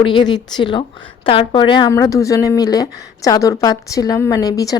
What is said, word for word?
পরিয়ে দিচ্ছিল। তারপরে আমরা দুজনে মিলে চাদর পাতছিলাম, মানে বিছানা